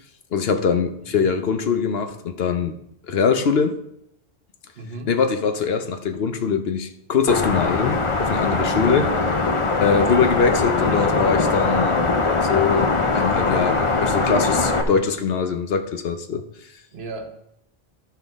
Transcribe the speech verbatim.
Also ich habe dann vier Jahre Grundschule gemacht und dann Realschule. Mhm. Ne, warte, ich war zuerst nach der Grundschule, bin ich kurz aufs Gymnasium, auf eine andere Schule, äh, rüber gewechselt und dort war ich dann so eineinhalb Jahre. So ein klassisches deutsches Gymnasium, sagt das was? Ja.